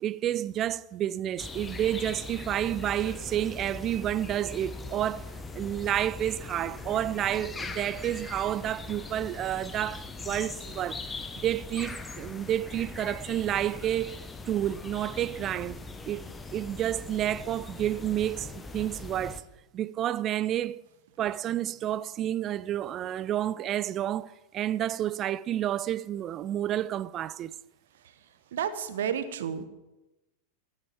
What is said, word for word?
it is just business. If they justify by it saying everyone does it, or life is hard, or life that is how the people uh, the worlds work. They treat they treat corruption like a tool, not a crime. It it just lack of guilt makes things worse, because when a person stops seeing a wro- uh, wrong as wrong, and the society loses m- moral compasses. That's very true.